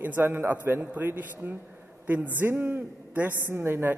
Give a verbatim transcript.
in seinen Adventpredigten den Sinn dessen, den er